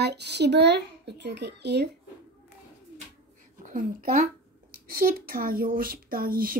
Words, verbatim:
십을 이쪽에 일. 그러니까 십 더하기 오십 더하기 이십